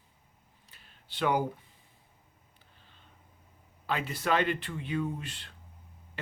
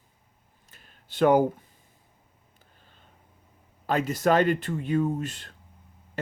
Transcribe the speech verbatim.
So I decided to use